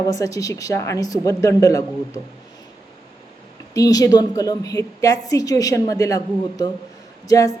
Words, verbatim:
वसाची शिक्षा आणि सोबत दंड लागू होतो. तीनशे दोन कलम हे त्याच सिच्युएशनमध्ये लागू होतं ज्या